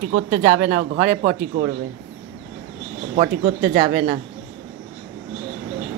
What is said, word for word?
পটি করতে যাবে না, ঘরে পটি করবে, পটি করতে যাবে না।